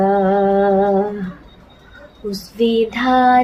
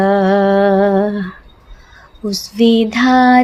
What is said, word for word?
उस विधाता